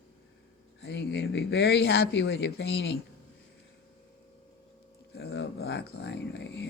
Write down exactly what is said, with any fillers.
I think you're going to be very happy with your painting. Put a little black line right here.